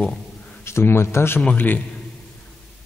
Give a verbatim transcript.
чтобы мы также могли